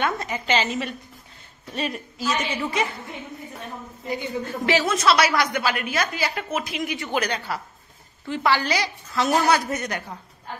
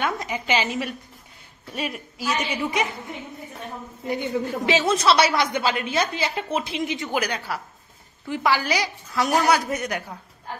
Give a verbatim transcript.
একটা অ্যানিমেলের ইয়ে থেকে ঢুকে বেগুন সবাই ভাজতে পারে। রিয়া তুই একটা কঠিন কিছু করে দেখা, তুই পারলে হাঙর মাছ ভেজে দেখা।